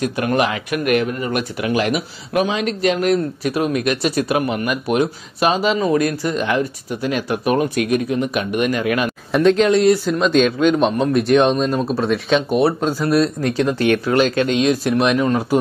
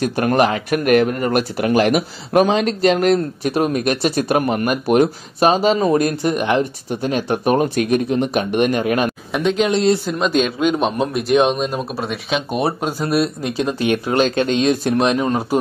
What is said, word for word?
ചിത്രങ്ങൾ, action ലേബലിലുള്ള ചിത്രങ്ങളായിരുന്നു. Romantic general ചിത്രം മികച്ച ചിത്രം വന്നാൽ പോലും സാധാരണ ഓഡിയൻസ് ആ ഒരു ചിത്രത്തിനെ എത്രത്തോളം സ്വീകരിക്കുമെന്ന് കണ്ടു തന്നെ അറിയണം. എന്തൊക്കെയാണ് ഈ സിനിമ തിയേറ്ററിൽ വമ്പം വിജയമാകുന്നതെന്ന് നമുക്ക് പ്രതീക്ഷിക്കാം. കോവിഡ് പ്രതിസന്ധി നിൽക്കുന്ന തിയേറ്ററുകളെയൊക്കെ ഈ ഒരു സിനിമ തന്നെ ഉണർത്തും.